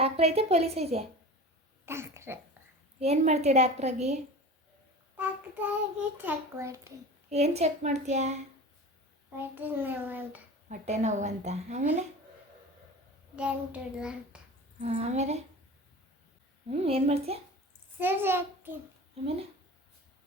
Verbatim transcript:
doctor ಐತೆ police ಐತೆ doctor ಏನು ಮಾಡ್ತೀಯ ಡಾಕ್ಟ್ರಾಗಿ ಡಾಕ್ಟ್ರಾಗಿ ಚೆಕ್ ಮಾಡ್ತೀನಿ ಏನು ಚೆಕ್ ಮಾಡ್ತೀಯಾ ಹೊಟ್ಟೆ ನೋವು ಅಂತ ಹೊಟ್ಟೆ ನೋವು ಅಂತ ಆಮೇಲೆ ಡೆಂಟಲ್ ಅಂತ ಹಾಂ ಆಮೇಲೆ ಹ್ಞೂ ಏನು ಮಾಡ್ತೀಯ ಸರಿ ಹಾಕ್ತೀನಿ ಆಮೇಲೆ